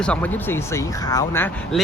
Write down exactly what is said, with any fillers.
สองพันยี่สิบสี่สีขาวนะ